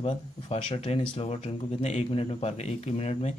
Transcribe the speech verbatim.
बाद faster train slower train को कितने एक मिनट में पार कर एक मिनट में